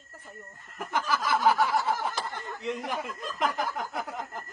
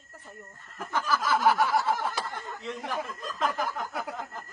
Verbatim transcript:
Ito sa'yo. Yun lang.